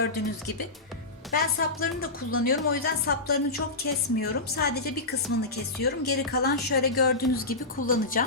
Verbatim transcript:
Gördüğünüz gibi. Ben saplarını da kullanıyorum. O yüzden saplarını çok kesmiyorum. Sadece bir kısmını kesiyorum. Geri kalan şöyle gördüğünüz gibi kullanacağım.